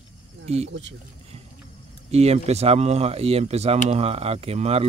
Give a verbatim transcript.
y, y empezamos, y empezamos a, a quemarlo.